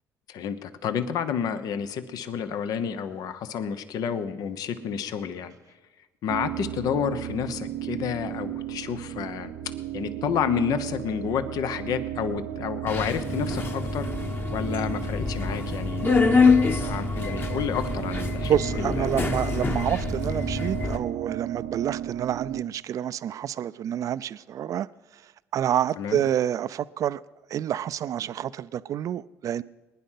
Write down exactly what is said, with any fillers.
فهمتك. طَب أنت بعد أمّا يعني سِبت الشغل الأولاني أو حصل مشكلة و ومشيت من الشغل يعني، ما قعدتش تدوّر في نَفْسك كده أو تشوف يعني تطلّع من نَفْسك من جواك كده حاجات أو ت أو أو عرفت نَفْسك أكتر والّا ما فرقتش معاك يعني عم يعني قُل لي أكتر عن ال بُص، ال أنا لمّا لمّا عرفت إن أنا مشيت أو لمّا اتبلّغت إن أنا عندي مشكلة مثلًا حصلت وإن أنا هامشي بسببها، أنا قعدت تمام. أفكّر إيه اللي حصل عشان خاطر ده كُلّه، لإن